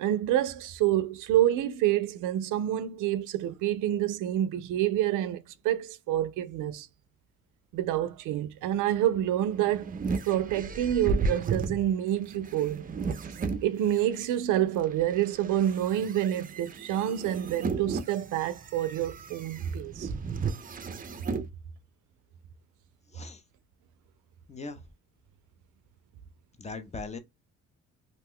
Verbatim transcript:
And trust so slowly fades when someone keeps repeating the same behavior and expects forgiveness without change. And I have learned that protecting your trust doesn't make you cold. It makes you self aware. It's about knowing when it gives chance and when to step back for your own peace. Yeah, that balance